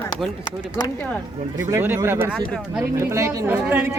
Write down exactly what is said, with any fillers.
triple IT